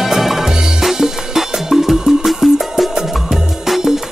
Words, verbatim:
(no speech)